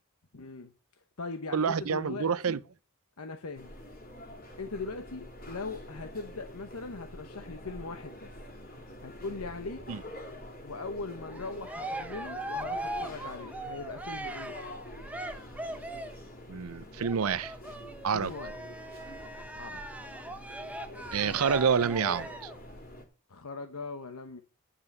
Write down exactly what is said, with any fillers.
امم طيب كل يعني انت واحد يعمل دوره حلو. دلوقتي، انا فاهم. انت دلوقتي لو هتبدأ مثلا هترشح لي فيلم واحد بس، هتقول لي عليه، مم. واول ما نروح هحمله وهروح اتفرج عليه، هيبقى فيلم ايه؟ مم. فيلم واحد فيلم عربي. واحد عربي. آه، خرج ولم يعد. خرج ولم